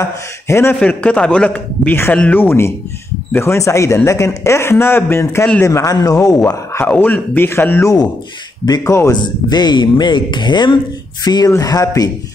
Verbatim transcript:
هنا في القطعة بيقول لك بيخلوني بيخلوني سعيدا، لكن احنا بنتكلم عنه هو، هقول بيخلوه because they make him feel happy.